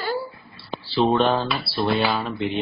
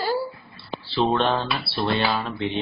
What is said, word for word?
சூடான சுவையான பிரியாணி